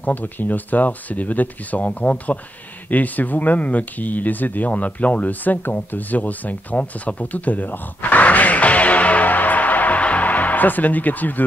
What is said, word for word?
Contre Clinostar, c'est des vedettes qui se rencontrent et c'est vous-même qui les aidez en appelant le cinquante zéro cinq trente, ça sera pour tout à l'heure. Ça c'est l'indicatif de